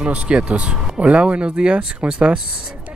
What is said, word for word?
Quietos. Hola, buenos días, ¿cómo estás?